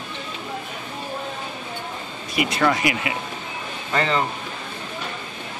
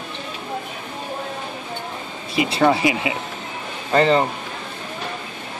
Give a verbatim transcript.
Keep trying it. I know.